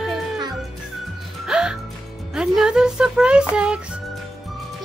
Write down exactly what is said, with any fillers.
Another surprise, X.